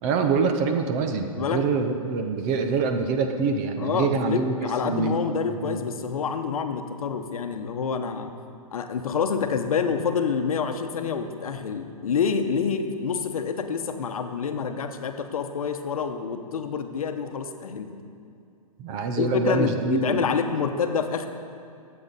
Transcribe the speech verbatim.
ايوه انا بقول لك فريق متوازن، خد بالك. غير غير قبل كده، غير قبل كده كتير يعني. قبل كده اه كان عندهم فليك على ميسي قد ما هو ونيمار. مدرب كويس، بس هو عنده نوع من التطرف، يعني اللي هو انا, أنا انت خلاص انت كسبان وفاضل مية وعشرين ثانيه وتتاهل، ليه ليه نص فرقتك لسه في ملعبهم؟ ليه ما رجعتش لعيبتك تقف كويس ورا وتصبر الدقيقه دي وخلاص اتاهلت؟ عايز ايه اقول لك الفكره بقى ان مش دي. يتعمل عليك مرتده في اخر